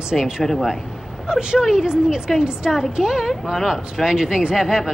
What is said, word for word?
See him straight away. Oh, but surely he doesn't think it's going to start again. Why not? Stranger things have happened.